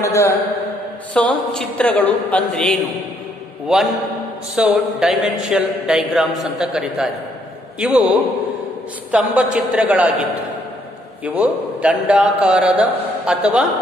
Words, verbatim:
ಸಚಿತ್ರಗಳು ಅಂದ್ರೇನು? One so ಡೈಮೆನ್ಷಿಯಲ್ diagrams ಅಂತ ಕರೀತಾರೆ. ಇವು ಸ್ತಂಭ ಚಿತ್ರಗಳಾಗಿತ್ತು. ಇವು ದಂಡಾಕಾರದ ಅಥವಾ